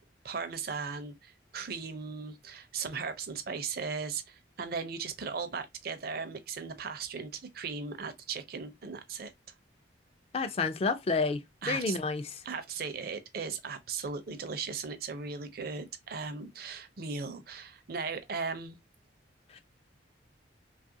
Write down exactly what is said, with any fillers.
parmesan, cream, some herbs and spices, and then you just put it all back together, mix in the pasta into the cream, add the chicken, and that's it. That sounds lovely. Really I to, nice. I have to say it is absolutely delicious, and it's a really good um, meal. Now, um,